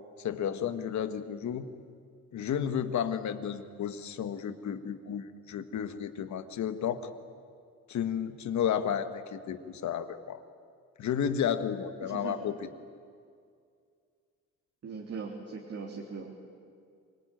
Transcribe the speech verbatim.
Ces personnes, je leur dis toujours, je ne veux pas me mettre dans une position où je peux, où je devrais te mentir, donc tu, n- tu n'auras pas à t'inquiéter pour ça avec moi. Je le dis à tout le monde, même à ma copine. C'est clair, c'est clair, c'est clair.